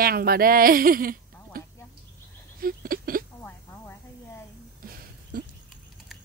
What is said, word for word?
ăn bà đê.